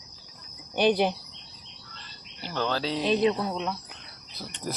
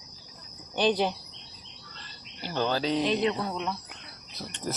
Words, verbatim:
এই যে বাবা রে, এই যে কোনগুলো